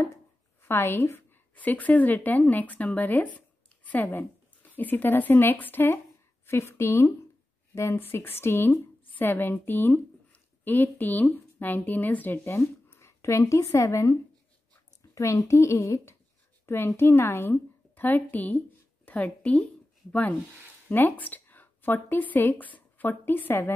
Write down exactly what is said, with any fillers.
Five, six is written, next number is seven. इसी तरह से नेक्स्ट है fifteen, then sixteen, seventeen, eighteen, nineteen is written, twenty seven, twenty eight, twenty nine, thirty, thirty one. Next forty six, forty seven,